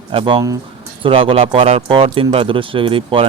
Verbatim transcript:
এবং সূরা গুলা পড়ার পর তিনবার দুরূদ শরীফ পড়েন।